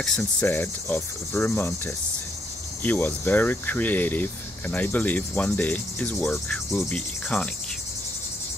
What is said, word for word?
Jackson said of Vermontes, he was very creative, and I believe one day his work will be iconic.